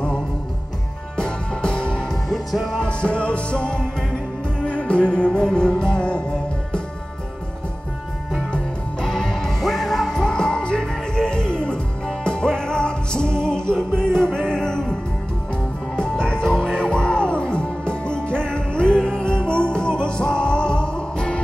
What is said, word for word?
We tell ourselves so many, many, many, many lies. When our pawns in the game, when our tools to be a man, there's only one who can really move us all.